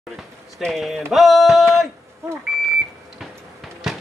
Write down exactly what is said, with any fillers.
Stand by!